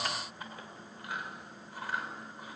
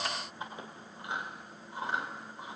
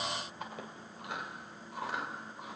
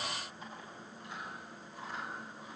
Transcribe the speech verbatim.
(no speech)